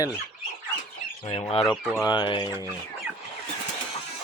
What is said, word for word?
Ngayong araw po ay